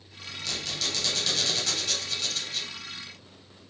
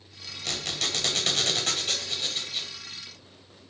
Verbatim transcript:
(no speech)